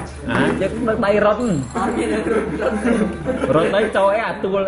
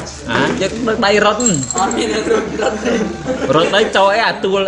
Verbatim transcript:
à chứ nó đây rớt rớt đấy cho ấy à tua